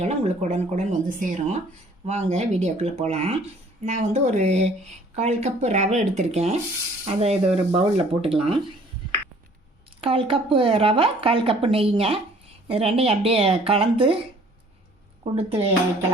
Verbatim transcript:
உங்களுக்கு உடனுக்குடன் வந்து சேரும். வாங்க வீடியோக்குள்ளே போகலாம். நான் வந்து ஒரு கால் கப்பு ரவை எடுத்திருக்கேன். அதை இது ஒரு பவுலில் போட்டுக்கலாம். கால் கப்பு ரவை, கால் கப்பு நெய்ங்க. இது ரெண்டையும் அப்படியே கலந்து கொடுத்து வைக்கலாம்.